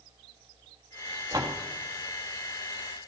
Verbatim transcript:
(no speech)